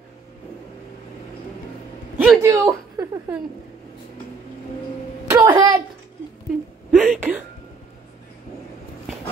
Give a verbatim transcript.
You do! Go ahead!